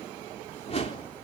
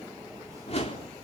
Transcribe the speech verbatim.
(no speech)